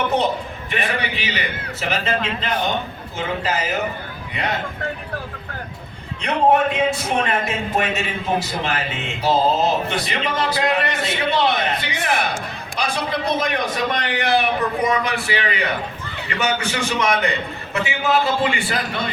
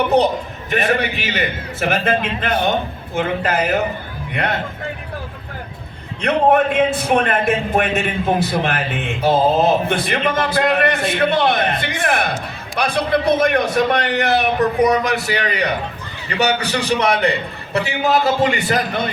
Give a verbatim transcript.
Opo, dyan sa may gilid. Sa bandang gitna, oh. Urong tayo. Yan. Yung audience po natin, pwede rin pong sumali. Oo. Yung mga parents, come on. Sige na. Pasok na po kayo sa may uh, performance area. Yung mga gustong sumali. Pati yung mga kapulisan, no?